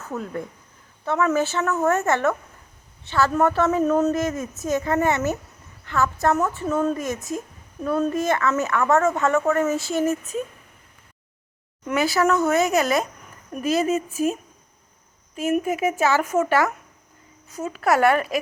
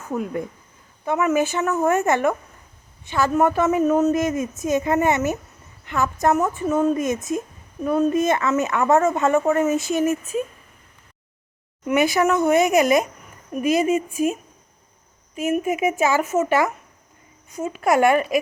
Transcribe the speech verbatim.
ফুলবে। তো আমার মেশানো হয়ে গেল। স্বাদ মতো আমি নুন দিয়ে দিচ্ছি। এখানে আমি হাফ চামচ নুন দিয়েছি। নুন দিয়ে আমি আবারও ভালো করে মিশিয়ে নিচ্ছি। মেশানো হয়ে গেলে দিয়ে দিচ্ছি তিন থেকে চার ফোঁটা ফুড কালার।